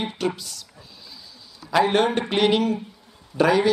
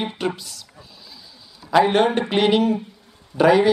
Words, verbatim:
trips. I learned cleaning, driving.